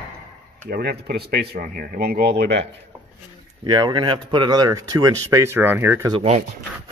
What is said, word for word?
Yeah, we're gonna have to put a spacer on here. It won't go all the way back. Yeah, we're gonna have to put another two inch spacer on here because it won't